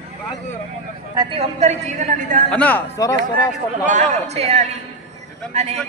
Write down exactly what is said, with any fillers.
ప్రతి ఒక్కరి జీవన విధానం చేయాలి అనే